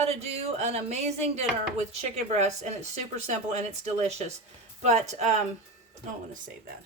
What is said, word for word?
How to do an amazing dinner with chicken breasts, and it's super simple and it's delicious. But um, I don't want to save that.